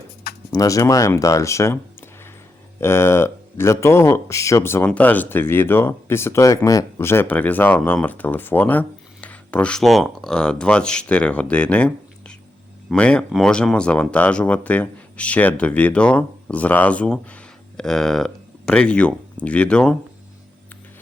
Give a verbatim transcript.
Нажимаємо далі. Для того, щоб завантажити відео, після того, як ми вже прив'язали номер телефона, пройшло двадцять чотири години, ми можемо завантажувати ще до відео зразу прев'ю відео.